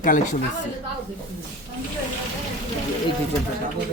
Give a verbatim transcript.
collection আছে এই